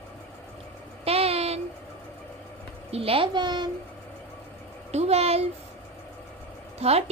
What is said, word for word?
ten, eleven, twelve, thirteen.